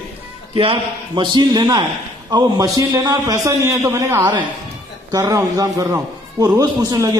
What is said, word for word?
कि यार मशीन लेना है। अब वो मशीन लेना और पैसा नहीं है, तो मैंने कहा आ रहे हैं, कर रहा हूँ, इंतजाम कर रहा हूँ। वो रोज पूछने लगे